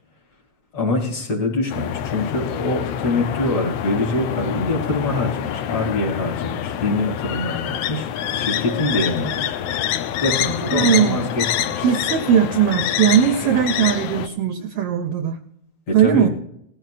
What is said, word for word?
Ama hissede düşmemiş. Çünkü o temettü olarak vereceği parayı yatırıma harcamış, Ar-Ge'ye harcamış, yeni yatırımlar yapmış, şirketin değerini yatırmış, ondan vazgeçmiş. Hisse fiyatına, yani hisseden kâr ediyorsun bu sefer orada da. E, Öyle tabii. mi?